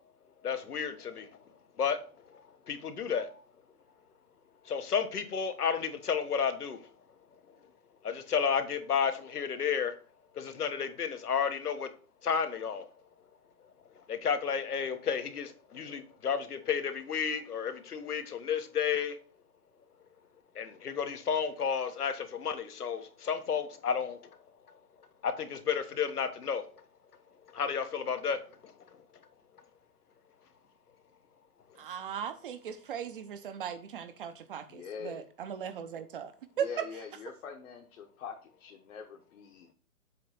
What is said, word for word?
That's weird to me. But people do that. So some people, I don't even tell them what I do. I just tell them I get by from here to there because it's none of their business. I already know what time they on. They calculate, hey, okay, he gets, usually drivers get paid every week or every two weeks on this day. And here go these phone calls asking for money. So some folks, I don't, I think it's better for them not to know. How do y'all feel about that? I think it's crazy for somebody to be trying to count your pockets, yeah. But I'm going to let Jose talk. yeah, yeah, your financial pocket should never be